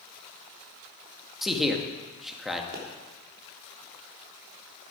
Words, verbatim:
See here, she cried.